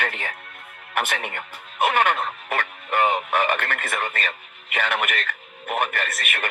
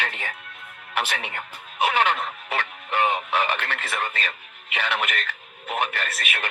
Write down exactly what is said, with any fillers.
Ready है, I am sending you. Oh no no no, hold, agreement की जरूरत नहीं है। क्या ना, मुझे एक बहुत प्यारी सी शुगर